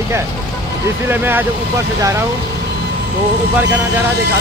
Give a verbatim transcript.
ठीक है, इसीलिए मैं आज ऊपर से जा रहा हूँ। तो ऊपर का नज़ारा दिखा